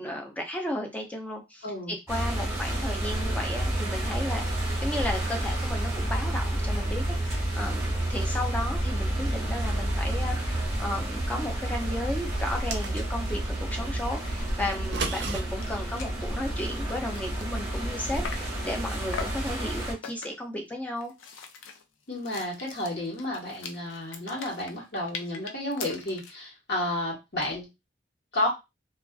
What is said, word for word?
ờ, rã rời tay chân luôn. Thì Ừ. qua một khoảng thời gian như vậy á, thì mình thấy là, giống như là, cơ thể của mình nó cũng báo động cho mình biết á. Ờm, thì sau đó thì mình quyết định đó là mình phải, ơ, ờm, có một cái ranh giới rõ ràng giữa công việc và cuộc sống số. Và và mình cũng cần có một cuộc nói chuyện với đồng nghiệp của mình cũng như sếp để mọi người cũng có thể hiểu và chia sẻ công việc với nhau. Nhưng mà cái thời điểm mà bạn, à, nói là bạn bắt đầu nhận ra cái dấu hiệu thì, ờ, bạn có